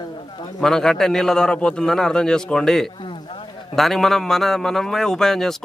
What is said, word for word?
మనం కట్టే నీళ్ళ ద్వారా పోతుందని అర్థం చేసుకోండి. దానికి మనం మన మనమే ఉపాయం చేసుకోండి.